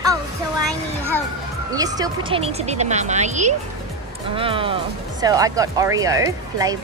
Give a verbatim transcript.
Oh, so I need help. You're still pretending to be the mum, are you? Oh, so I got Oreo flavor.